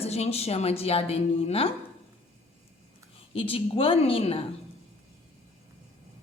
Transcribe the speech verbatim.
A gente chama de adenina e de guanina.